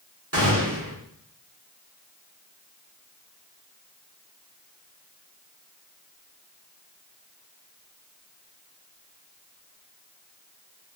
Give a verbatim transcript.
(no speech)